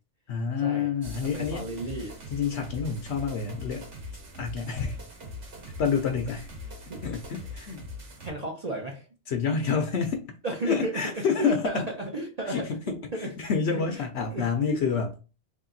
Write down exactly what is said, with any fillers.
อ่าอันนี้อันนี้จริงๆฉากนี้ผมชอบมากเลยเลือกอ่ะแกตอนดูตอนเด็กอะแฮนค็อกสวยไหมสุดยอดครับโดยเฉพาะฉากอาบน้ำนี่คือแบบ